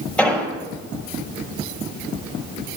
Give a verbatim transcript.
(no speech)